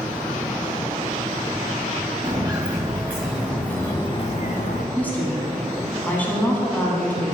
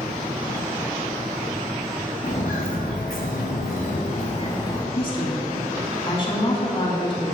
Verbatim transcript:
I shall not allow you to